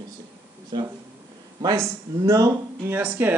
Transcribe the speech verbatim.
Certo? Mas não em S Q L.